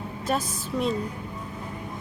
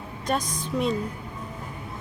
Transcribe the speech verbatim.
Jasmine